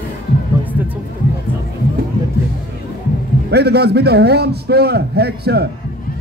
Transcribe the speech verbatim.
Later guys, met 'n hornstor hekse.